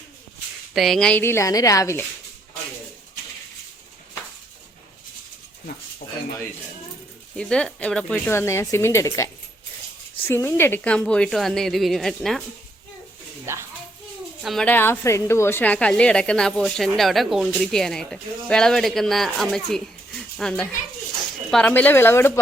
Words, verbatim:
തേങ്ങ ഇടിയിലാണ് രാവിലെ. ഇത് എവിടെ പോയിട്ട് വന്നേ? സിമെന്റ് എടുക്കാൻ സിമെന്റ് എടുക്കാൻ പോയിട്ട് വന്നേ. ഇത് വിനുവേട്ടന നമ്മുടെ ആ ഫ്രണ്ട് പോർഷൻ, ആ കല്ല് കിടക്കുന്ന ആ പോർഷൻ്റെ അവിടെ കോൺക്രീറ്റ് ചെയ്യാനായിട്ട് വിളവെടുക്കുന്ന അമ്മച്ചി ഉണ്ട്. പറമ്പിലെ വിളവെടുപ്പ്